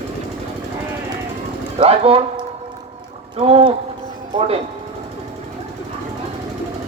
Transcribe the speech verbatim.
Right ball, two fourteen.